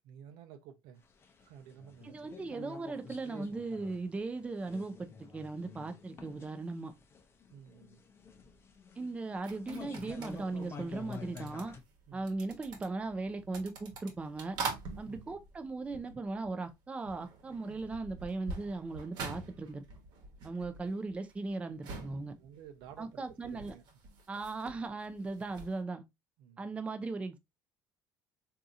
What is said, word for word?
நீ தான என்ன கூப்பிட்ட? அப்படின்னு நம்ம இது நெனச்சுட்டே வந்து ஏதோ இருப்போம். ஒரு இடத்துல நான் வந்து சிச்சுவேஷன் மாறாது. இதே இது அனுபவப்பட்டுருக்கேன். நான் வந்து பார்த்துருக்கேன் உதாரணமா. ம். இந்த அது ஆமா எப்படின்னா இதே மாரி சும்மால்லாம தான் நீங்க சொல்ற குடும்பம் மாதிரி தான். மாறிட்டாங்க. ம். அவங்க என்ன பண்ணியிருப்பாங்கன்னா, வேலைக்கு வந்து கூப்ட்டுருப்பாங்க. அப்படி கூப்பிட்டம்போது என்ன பண்ணுவாங்கன்னா, ஒரு அக்கா அக்கா முறையில தான் அந்த பையன் வந்து அவங்கள வந்து பார்த்துட்டு இருந்திருக்கான். அவங்க கல்லூரியில சீனியரா இருந்திருக்காங்க அவங்க. வந்து டாடா அக்கா படத்த அக்கான்னு நல்ல சொல்றீங்க. ஆ அந்த தான் அதுதான் தான். ம். அந்த மாதிரி ஒரு எக்ஸ்